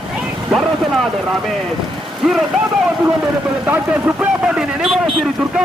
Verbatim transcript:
வரசலாடு ரமேஷ் இரண்டாவது வந்து கொண்டிருப்பது டாக்டர் சுப்பையா பாண்டி நினைவாசிரி துர்கா